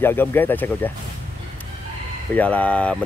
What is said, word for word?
Giờ gom ghế tại sao cậu cha? Bây giờ là mình